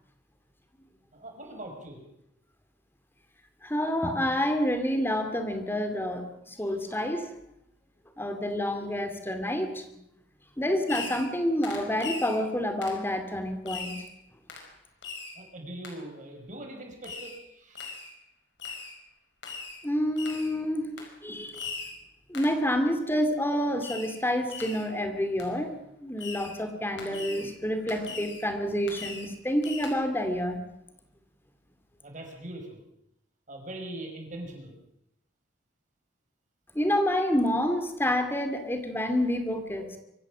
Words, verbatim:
Uh, what about you? Uh, I really love the winter uh, solstice, uh, the longest uh, night. There is no- something uh, very powerful about that turning point. Uh, do you uh, do anything special? Mm, my family does a solstice dinner every year. Lots of candles, reflective conversations, thinking about the year. Uh, that's beautiful. Uh, very intentional. You know, my mom started it when we were kids.